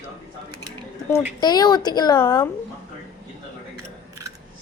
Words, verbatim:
முட்டையை ஊற்றிக்கலாம்.